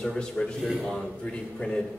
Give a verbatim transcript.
Service registered on three D printed